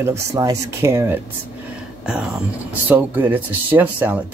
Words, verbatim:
of sliced carrots. Um, so good. It's a chef salad.